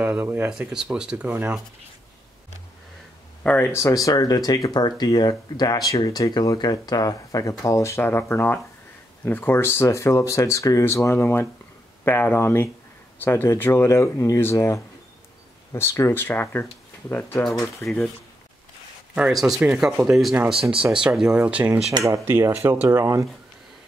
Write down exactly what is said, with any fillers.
uh, the way I think it's supposed to go now. Alright, so I started to take apart the uh, dash here to take a look at uh, if I could polish that up or not. And of course the Phillips head screws, one of them went bad on me. So I had to drill it out and use a, a screw extractor. So that uh, worked pretty good. Alright, so it's been a couple of days now since I started the oil change. I got the uh, filter on.